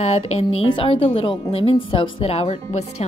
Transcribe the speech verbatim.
And these are the little lemon soaps that I was telling